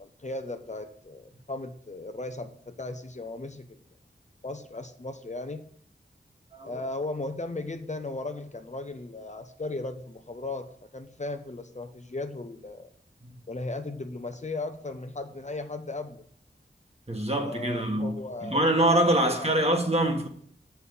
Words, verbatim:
القياده بتاعت فخامه الرئيس عبد الفتاح السيسي وهو مسك مصر رئاسه مصر يعني. هو مهتم جدا، هو راجل كان راجل عسكري، راجل في المخابرات، فكان فاهم في الاستراتيجيات والهيئات الدبلوماسيه اكتر من حد من اي حد قبله. بالظبط كده، كمان ان هو راجل عسكري اصلا